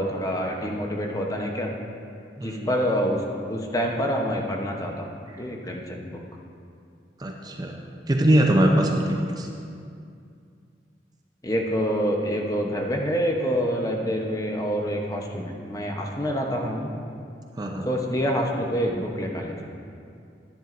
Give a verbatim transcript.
थोड़ा डिमोटिवेट होता नहीं क्या, जिस पर उस उस टाइम पर मैं पढ़ना चाहता हूँ तो ये प्रेमचंद बुक। अच्छा, कितनी है तुम्हारे पास बुक्स? एक एक घर पे है, एक लाइब्रेरी में और एक हॉस्टल में। मैं हॉस्टल में रहता हूँ हाँ हाँ। तो इसलिए हॉस्टल पे एक बुक लेकर